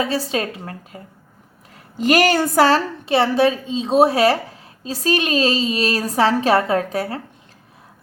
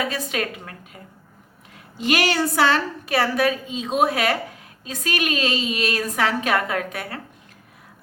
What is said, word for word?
आगे स्टेटमेंट है, ये इंसान के अंदर ईगो है, इसीलिए ये इंसान क्या करते हैं,